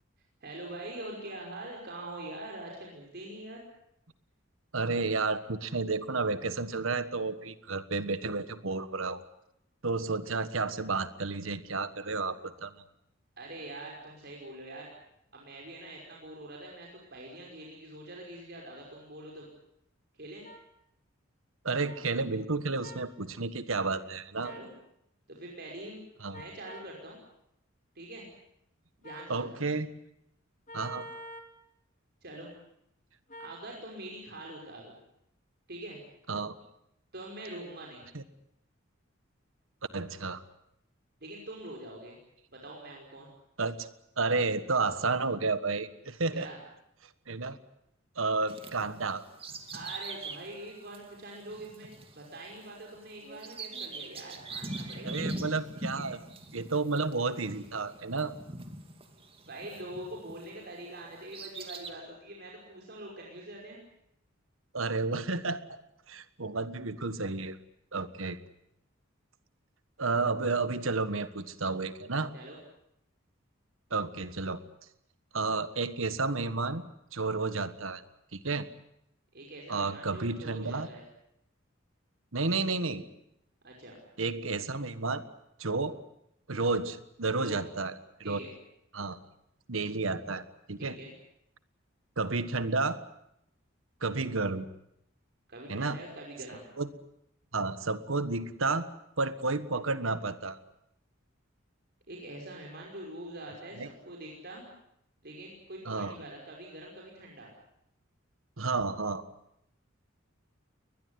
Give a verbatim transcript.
Hello भाई, और क्या हाल? कहाँ हो यार? आजकल मिलते ही नहीं यार। अरे यार कुछ नहीं, देखो ना, वेकेशन चल रहा है तो भी घर पे बैठे बैठे बोर हो रहा हूँ। तो सोचा कि आपसे बात कर लीजिए, क्या कर रहे हो आप, बताओ ना। अरे यार, तुम सही बोलो यार। अब मैं भी है ना, इतना बोर हो रहा था। मैं तो पहेलियां खेलने की सोचा था किसी के साथ। अगर तुम बोलो तो खेलें। अरे खेले, बिल्कुल खेले, उसमें पूछने की क्या बात है ना। चलो, तो फिर पहली हाँ। मैं चालू करता हूँ। ठीक है, ध्यान से सुनना। ओके। हाँ हाँ। चलो, अगर तुम मेरी खाल उतारो, ठीक है, हाँ। तो मैं रोऊंगा नहीं, अच्छा। लेकिन तुम रो जाओगे। बताओ मैं हूं कौन? अच्छा, अरे ये तो आसान हो गया भाई। क्या? है ना। अ, कांदा। अरे भाई, एक बार में चार लोग इसमें बता ही नहीं पाते, तुमने एक बार में कैसे कर लिया यार? मानना पड़ेगा अरे तुम्हें। मतलब क्या, ये तो मतलब बहुत इजी था, है ना। भाई, लोगों को बोलने का तरीका आना चाहिए, बस ये वाली बात होती है। मैं तो पूछता हूँ, लोग कंफ्यूज हो जाते हैं। अरे वो, वो बात भी बिल्कुल सही है। ओके। अ, अब अभी चलो मैं पूछता हूँ एक, है ना। चलो। ओके चलो। अ, एक ऐसा मेहमान जो रोज आता है, ठीक है। एक ऐसा अ, मेहमान जो कभी रोज रोज ठंडा। आता है। नहीं नहीं नहीं नहीं। अच्छा। एक ऐसा मेहमान जो रोज, दररोज रोज। आता है, ठीक रोज। है। हाँ। डेली आता है, ठीक है। ठीक है। कभी ठंडा, कभी गर्म, कभी है ना। ठंडा कभी गर्म। सबको, हाँ, सबको दिखता पर कोई पकड़ ना पाता। एक ऐसा मेहमान जो रोज आता है, नहीं। सबको देखता लेकिन कोई पकड़ नहीं हाँ पाता। कभी गर्म कभी ठंडा। हाँ हाँ।